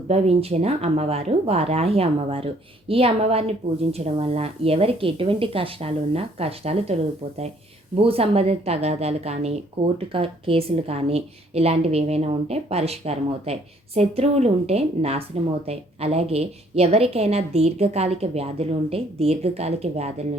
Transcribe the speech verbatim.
ఉద్భవించిన అమ్మవారు వారాహి అమ్మవారు. ఈ అమ్మవారిని పూజించడం వల్ల ఎవరికి ఎటువంటి కష్టాలు ఉన్నా కష్టాలు తొలగిపోతాయి. భూ సంబంధిత తగాదాలు కానీ, కోర్టు కేసులు కానీ ఇలాంటివి ఏవైనా ఉంటే పరిష్కారం అవుతాయి. శత్రువులు ఉంటే నాశనం అవుతాయి. అలాగే ఎవరికైనా దీర్ఘకాలిక వ్యాధులు ఉంటే దీర్ఘకాలిక వ్యాధులను